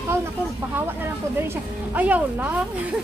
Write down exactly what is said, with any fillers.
Oh, naku, pahawa na lang po dali siya. Ayaw lang.